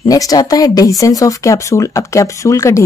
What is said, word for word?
Next आता है dehiscence of capsule. अब कैप्सूल का